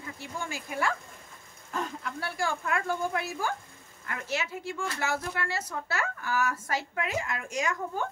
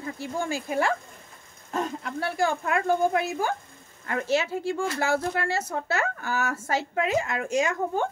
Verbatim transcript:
থাকিব মেখেলা আপোনালোকে অফাৰত ল'ব পাৰিব আৰু এয়া থাকিব ব্লাউজৰ কাৰণে ছটা সাইড পাৰি আৰু এয়া হ'ব